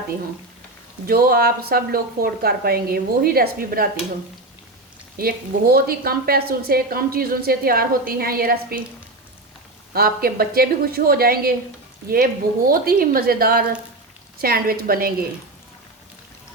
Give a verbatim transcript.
बनाती हूँ, जो आप सब लोग अफोर्ड कर पाएंगे वो ही रेसिपी बनाती हूँ। ये बहुत ही कम पैसों से, कम चीज़ों से तैयार होती हैं ये रेसिपी। आपके बच्चे भी खुश हो जाएंगे। ये बहुत ही मज़ेदार सैंडविच बनेंगे।